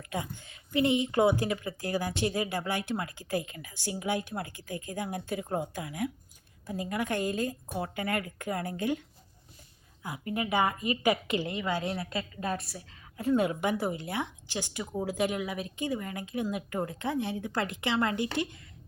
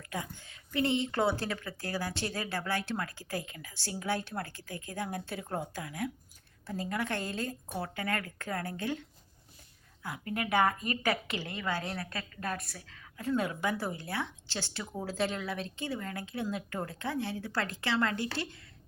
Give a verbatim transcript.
കേട്ടോ. പിന്നെ ഈ ക്ലോത്തിൻ്റെ പ്രത്യേകത വെച്ചാൽ ഇത് ഡബിളായിട്ട് മടക്കി തയ്ക്കണ്ട, സിംഗിളായിട്ട് മടക്കി തയ്ക്കുക. ഇത് അങ്ങനത്തെ ഒരു ക്ലോത്താണ്. അപ്പം നിങ്ങളുടെ കയ്യിൽ കോട്ടൺ എടുക്കുകയാണെങ്കിൽ ആ പിന്നെ ഡാ ഈ ടെക്കില്ലേ ഈ വരയുന്ന ടെക്ക് ഡാട്ട്സ് അത് നിർബന്ധമില്ല. ചെസ്റ്റ് കൂടുതലുള്ളവർക്ക് ഇത് വേണമെങ്കിൽ ഒന്ന് ഇട്ട് കൊടുക്കുക. ഞാനിത് പഠിക്കാൻ വേണ്ടിയിട്ട്